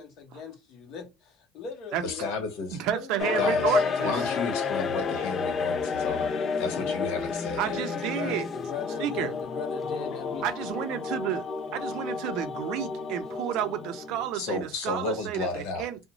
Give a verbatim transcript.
against you. Literally. That's the Sabbaths. That's the Henry ordinance. Why don't you explain what the Henry ordinances are? That's what you haven't said. I just did. Sneaker. I just went into the I just went into the Greek and pulled out what the scholars so, say. The scholars so say that the end.